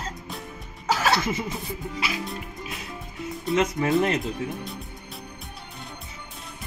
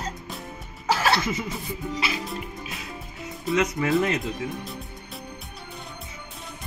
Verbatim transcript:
तुला स्मेल नाही येत होती ना?